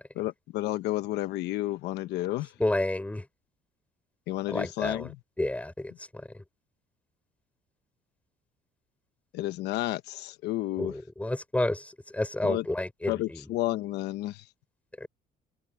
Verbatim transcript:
but, but I'll go with whatever you want to do. Slang. You want to I do like slang? That one. Yeah, I think it's slang. It is not. Ooh. Ooh well, that's close. It's S L well, blank N G. Slung then.